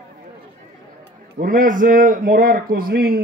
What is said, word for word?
Urmează Morar Cosmin